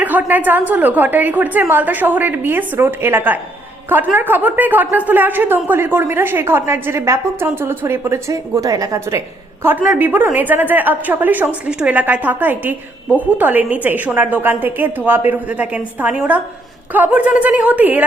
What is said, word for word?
ঘটনায় চাঞ্চল্য। ঘটনাটি ঘটেছে মালদা শহরের বিএস রোড এলাকায়। ঘটনার খবর পেয়ে ঘটনাস্থলে আসে দমকলের কর্মীরা। সেই ঘটনার জেরে ব্যাপক চাঞ্চল্য ছড়িয়ে পড়েছে গোটা এলাকা জুড়ে। ঘটনার বিবরণে জানা যায়, আজ সকালে সংশ্লিষ্ট এলাকায় থাকা একটি বহুতলের নিচে সোনার দোকান থেকে ধোঁয়া বের হতে থাকেন স্থানীয়রা। খবর জানাজানি হতেই